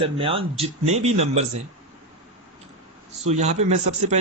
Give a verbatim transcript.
दरमियान जितने भी नंबर्स हैं, सो यहाँ पे मैं सबसे पहले